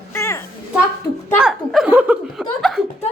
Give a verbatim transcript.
Tak tuk tak tuk tak tuk tak tuk tak.